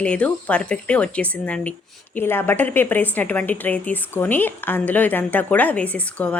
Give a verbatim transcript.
లేదు, పర్ఫెక్ట్గా వచ్చేసిందండి. ఇలా బటర్ పేపర్ వేసినటువంటి ట్రే తీసుకొని అందులో ఇదంతా కూడా వేసేసుకోవాలి.